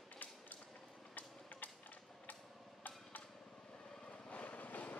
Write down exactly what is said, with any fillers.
(no speech)